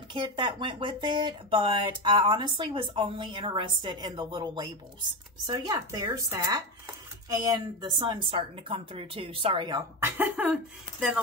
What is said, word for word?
kit that went with it, but I honestly was only interested in the little labels. So yeah, there's that. And the sun's starting to come through too. Sorry, y'all. Then the